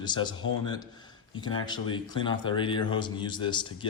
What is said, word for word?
It just has a hole in it. You can actually clean off that radiator hose and use this to get